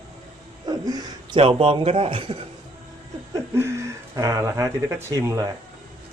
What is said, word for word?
แจ่วบองก็ได้อ่าละฮะทีนี้ก็ชิมเลย